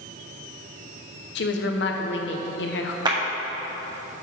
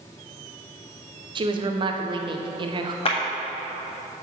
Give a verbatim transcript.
She was remarkably neat in her